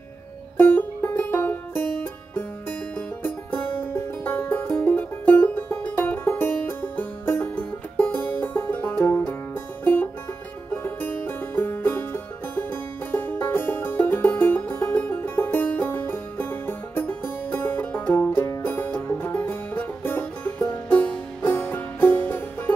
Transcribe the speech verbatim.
(no speech)